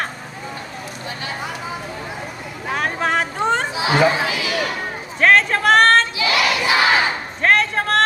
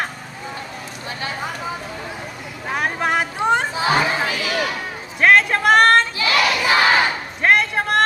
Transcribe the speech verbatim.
लाल बहादुर जय जवान।